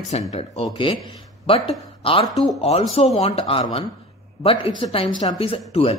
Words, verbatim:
centered. Okay. But R two also want R one, but its timestamp is twelve.